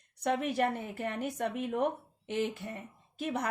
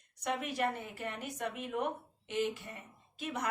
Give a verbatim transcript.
सभी जन एक है, यानी सभी लोग एक हैं, कि भारत